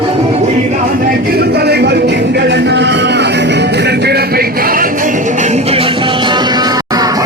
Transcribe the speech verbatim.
(no speech)